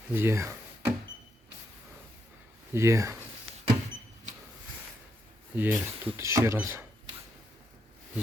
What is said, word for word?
Є. Є. Є. Тут ще раз.